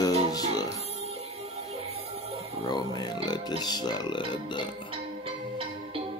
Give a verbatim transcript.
Cause uh, bro, man, let this salad up.